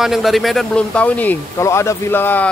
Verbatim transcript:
Yang dari Medan belum tahu nih kalau ada villa